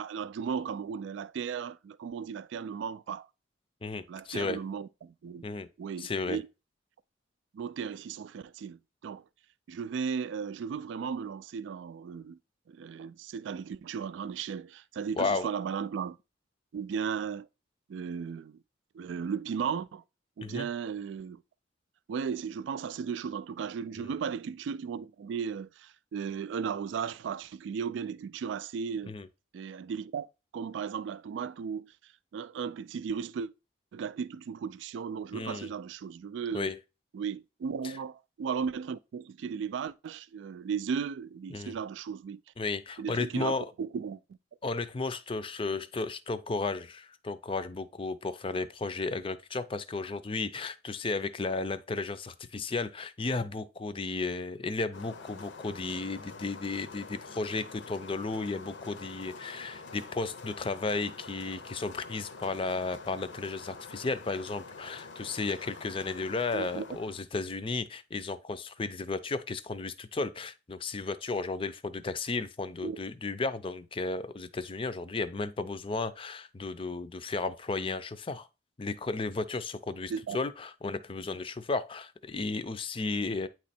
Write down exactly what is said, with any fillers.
non, du moins au Cameroun, la terre, comme on dit, la terre ne manque pas. Mmh, la terre ne manque pas. Mmh, oui, c'est vrai. Nos terres ici sont fertiles. Donc, je, vais, euh, je veux vraiment me lancer dans euh, euh, cette agriculture à grande échelle. C'est-à-dire wow. que ce soit la banane plante, ou bien euh, euh, le piment, ou mmh. bien... Euh, oui, je pense à ces deux choses en tout cas. Je ne veux pas des cultures qui vont demander euh, euh, un arrosage particulier, ou bien des cultures assez euh, mmh. euh, délicates, comme par exemple la tomate, où un, un petit virus peut gâter toute une production. Non, je ne veux mmh. pas ce genre de choses. Je veux... Oui. oui. Ou, ou alors mettre un peu sur pied d'élevage, euh, les œufs, les, mmh. ce genre de choses, oui. Oui, honnêtement, honnêtement, je te, je, je te, je t'encourage. Je t'encourage beaucoup pour faire des projets agriculture parce qu'aujourd'hui, tu sais, avec la, l'intelligence artificielle, il y a beaucoup des, euh, il y a beaucoup, beaucoup des, des, des, des, des projets qui tombent dans l'eau. Il y a beaucoup des, des postes de travail qui, qui sont prises par la, par l'intelligence artificielle. Par exemple, tu sais, il y a quelques années de là, aux États-Unis, ils ont construit des voitures qui se conduisent toutes seules. Donc, ces voitures, aujourd'hui, elles font de taxi, elles font de, de, de Uber. Donc, euh, aux États-Unis, aujourd'hui, il n'y a même pas besoin de, de, de faire employer un chauffeur. Les, les voitures se conduisent toutes seules. On n'a plus besoin de chauffeur. Et aussi,